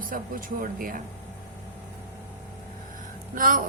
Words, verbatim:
सब कुछ छोड़ दिया ना।